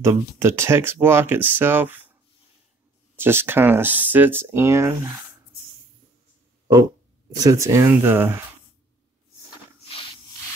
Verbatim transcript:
The, the text block itself just kind of sits in, oh, sits in the